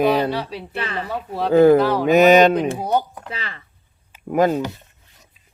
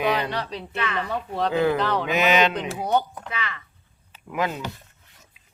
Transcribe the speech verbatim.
ก่อนเนาะเป็นเจ็ดแล้วมาขัวเป็นเก้าแล้วมาเป็นหกจ้ามัน